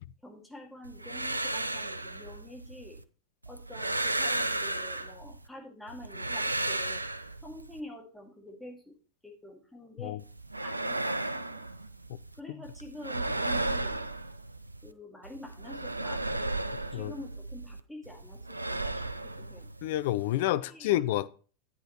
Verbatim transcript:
경찰관 이동수 박사님 유명해지 어떤 그 사람들 뭐 가족 남아있는 가족들의 평생의 어떤 그게 될 수 있게끔 한 게 어. 아닌가. 어. 그래서 지금 그 말이 많았었어 앞서 지금은 어. 조금 바뀌지 않았을까 싶기도 해. 그게 약간 우리나라 특징인 것